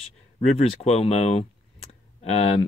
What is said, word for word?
Rivers Cuomo, um,